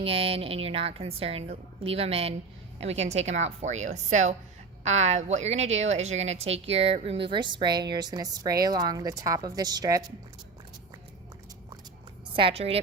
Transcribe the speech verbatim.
in and you're not concerned, leave them in and we can take them out for you. So uh, what you're going to do is you're going to take your remover spray and you're just going to spray along the top of the strip. Saturate it